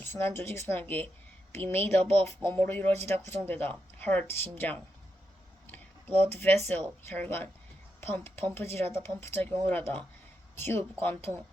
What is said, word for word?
순환 조직 순환계. be made up of 뭐뭐로 이루어지다 구성되다. heart 심장. blood vessel 혈관. pump 펌프질하다 펌프 작용을 하다. tube 관통